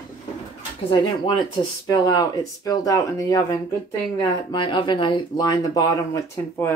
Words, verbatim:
because I didn't want it to spill out. It spilled out in the oven. Good thing that my oven, I lined the bottom with tin foil.